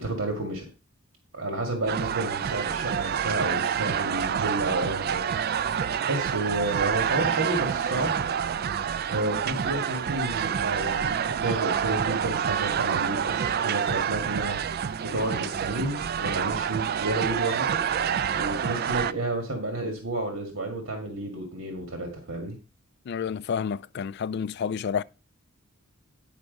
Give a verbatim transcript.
ياخد عليه كوميشن على حسب بقى النسبة اللي بتاعت الشهر بتاعه بس هو حاجات حلوة بس الصراحة في سنة كتير بابا كتير جدا بتاعت مطور السليم ومعملش ولا ليد واحد وفي تلاقيها مثلا بقالها أسبوع ولا أسبوعين وتعمل ليد واتنين وتلاتة فاهمني؟ ايوه انا فاهمك، كان حد من صحابي شرح